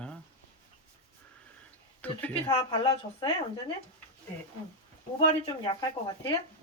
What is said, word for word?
두피. 두피 다 발라줬어요, 원장님? 네. 응. 모발이 좀 약할 것 같아요?